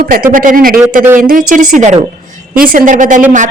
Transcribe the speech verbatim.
ಪ್ರತಿಭಟನೆ ನಡೆಯುತ್ತದೆ ಎಂದು ಎಚ್ಚರಿಸಿದರು. ಈ ಸಂದರ್ಭದಲ್ಲಿ